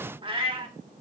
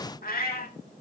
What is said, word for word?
(no speech)